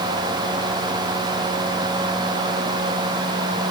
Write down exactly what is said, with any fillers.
(no speech)